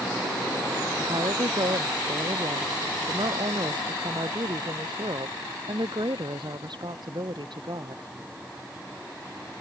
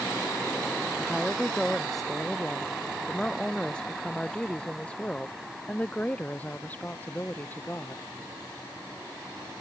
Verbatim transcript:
However dull and stale of life, the more onerous become our duties in this world, and the greater is our responsibility to God.